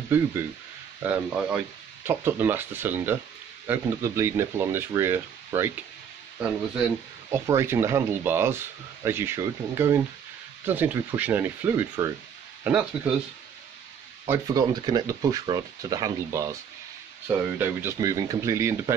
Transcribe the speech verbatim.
boo-boo. Um, I, I topped up the master cylinder, opened up the bleed nipple on this rear brake, and was then operating the handlebars as you should, and going, doesn't seem to be pushing any fluid through. And that's because I'd forgotten to connect the push rod to the handlebars, so they were just moving completely independently.